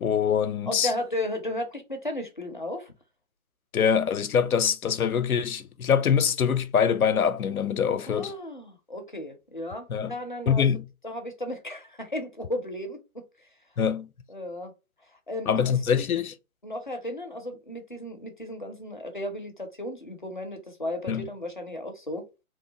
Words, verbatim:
Und der hat, der, der hört nicht mit Tennisspielen auf? Der, also ich glaube, das, das wäre wirklich, ich glaube, dem müsstest du wirklich beide Beine abnehmen, damit er aufhört. Ah, okay, ja. Ja. Nein, nein, Und also den, da habe ich damit kein Problem. ja. Ja. Ähm, Aber kannst du dich tatsächlich, noch erinnern, also mit diesen, mit diesen ganzen Rehabilitationsübungen, das war ja bei dir ja. dann wahrscheinlich auch so.